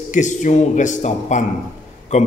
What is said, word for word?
questions restent en panne.